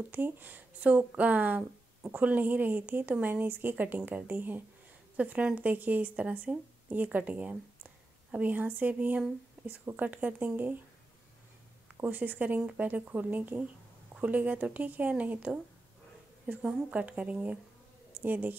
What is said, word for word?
थी सो खुल नहीं रही थी, तो मैंने इसकी कटिंग कर दी है। तो फ्रेंड्स देखिए इस तरह से ये कट गया। अब यहाँ से भी हम इसको कट कर देंगे, कोशिश करेंगे पहले खोलने की, खुलेगा तो ठीक है, नहीं तो इसको हम कट करेंगे। ये देखिए